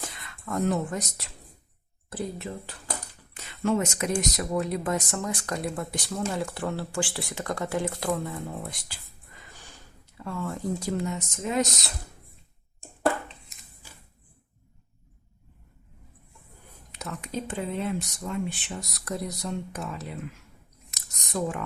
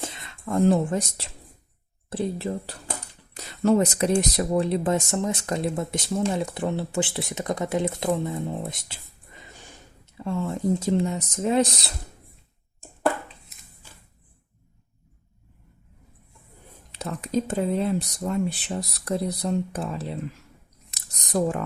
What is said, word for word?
новость придет. Новость, скорее всего, либо смс-ка, либо письмо на электронную почту. То есть это какая-то электронная новость. Интимная связь. Так, и проверяем с вами сейчас горизонтали. Ссора.